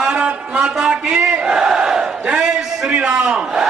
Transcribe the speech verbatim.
भारत माता की जय श्री राम।